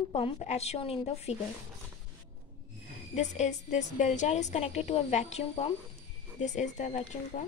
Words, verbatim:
pump as shown in the figure. This is this bell jar is connected to a vacuum pump. This is the vacuum pump.